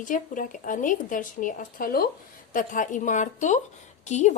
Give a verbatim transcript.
विजयपुरा के अनेक दर्शनीय स्थलों तथा इमारतों की